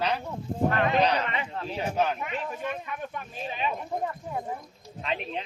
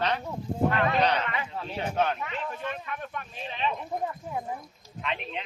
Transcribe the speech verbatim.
นะทางนี้ก่อนทางนี้ก่อนนี่เขาโยนข้ามไปฝั่งนี้แล้วขยับแขนนะขายอย่างเงี้ย